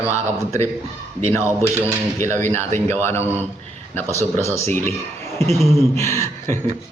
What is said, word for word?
Mga kaputrip, di naubos yung kilawin natin gawa ng napasobra sa sili.